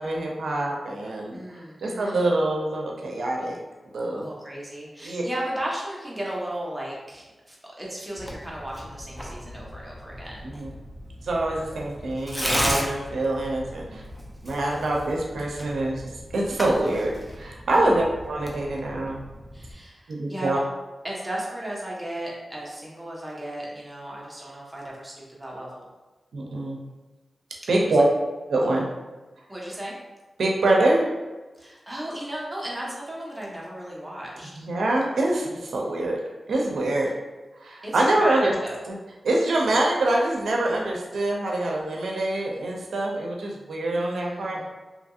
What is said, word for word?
hip hop and just a Mhm. little little chaotic, A little little yeah. Yeah, The Bachelor can get a little, like f it feels like you're kinda watching the same season over and over again. Mhm. It's always the same thing, all your feelings and mad about this person, and it's just it's so weird. I would never wanna date it now. You can Yeah, tell. as desperate as I get, as single as I get, you know, I just don't know if I'd ever stoop to that level. Mm-mm. Big Brother 'Cause good one. What'd you say? Big Brother? Oh, you know, and that's another one that I've never really watched. Yeah, it's so weird. It's weird. It's I never dramatic, though. understood it's dramatic, but I just never understood how they got eliminated and stuff, it was just weird on that part.